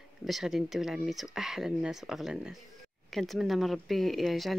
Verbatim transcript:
باش غادي نديو لعميتو احلى الناس واغلى الناس. كنتمنى من ربي يجعل